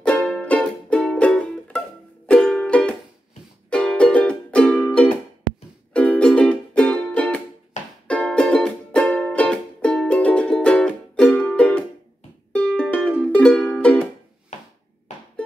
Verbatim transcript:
(no speech)